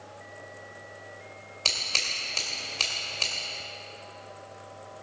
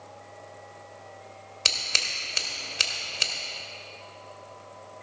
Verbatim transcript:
(no speech)